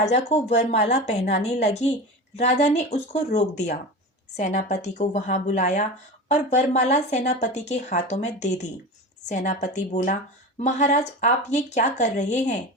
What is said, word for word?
राजा को वरमाला पहनाने लगी, राजा ने उसको रोक दिया। सेनापति को वहां बुलाया और वरमाला सेनापति के हाथों में दे दी। सेनापति बोला, महाराज आप ये क्या कर रहे हैं?